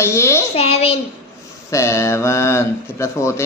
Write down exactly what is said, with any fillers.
ये seven seven plus four